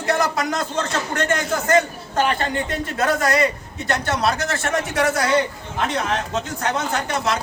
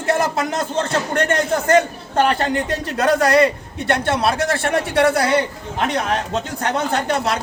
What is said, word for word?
त्याला पन्नास वर्ष पुढे न्यायचं असेल तर अशा नेत्यांची गरज आहे की ज्यांच्या मार्गदर्शनाची गरज आहे आणि वकील साहेबांसारख्या मार्ग